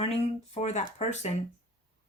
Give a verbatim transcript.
Learning for that person